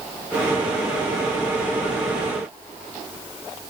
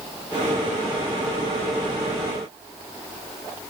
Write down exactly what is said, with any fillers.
(no speech)